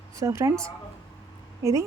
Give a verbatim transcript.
so friends, ఇది